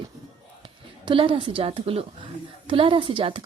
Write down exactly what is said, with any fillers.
తులారాశి జాతకులు తులారాశి జాతకులు